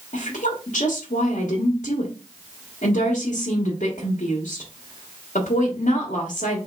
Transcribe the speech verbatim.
I forget just why I didn't do it, and Darcy seemed a bit confused, a point not lost sight of